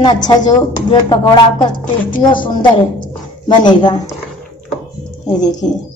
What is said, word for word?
अच्छा जो ब्रेड पकौड़ा आपका टेस्टी और सुंदर बनेगा। ये देखिए।